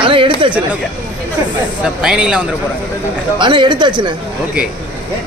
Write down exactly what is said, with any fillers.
அண்ணா எடுத்தாச்சுண்ணே பயணிகளாக வந்துட போகிறாங்க. அண்ணா எடுத்தாச்சுண்ணே. ஓகே